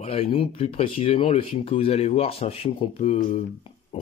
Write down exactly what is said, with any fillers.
Voilà, et nous, plus précisément, le film que vous allez voir, c'est un film qu'on peut